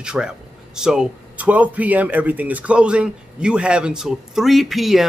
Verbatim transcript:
travel. So twelve p m everything is closing. You have until three p m